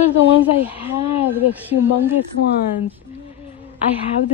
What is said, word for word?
The ones I have, the humongous ones. I have